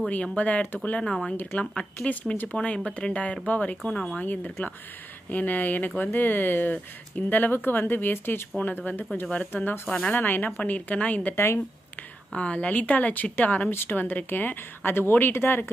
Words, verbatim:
ஒரு எண்பதாயிரத்துக்குள்ளே நான் வாங்கியிருக்கலாம். அட்லீஸ்ட் மிஞ்சி போனால் எண்பத்தி ரெண்டாயிரம் ரூபாய் வரைக்கும் நான் வாங்கியிருந்துருக்கலாம். என்ன எனக்கு வந்து இந்தளவுக்கு வந்து வேஸ்டேஜ் போனது வந்து கொஞ்சம் வருத்தம் தான். ஸோ அதனால் நான் என்ன பண்ணியிருக்கேன்னா இந்த டைம் லலிதாவில் சிட்டு ஆரம்பிச்சுட்டு வந்திருக்கேன். அது ஓடிட்டு தான் இருக்குது.